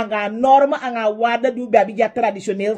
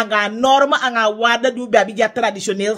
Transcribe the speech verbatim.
anga norma anga wada du babi ja traditionnel